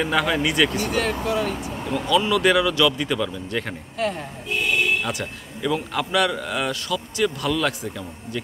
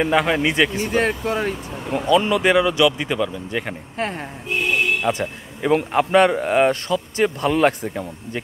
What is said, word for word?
না হয় নিজে কিছু করার ইচ্ছা এবং অন্যদের আরো জব দিতে পারবেন যেখানে। হ্যাঁ হ্যাঁ। আচ্ছা, এবং আপনার সবচেয়ে ভালো লাগছে কেমন যে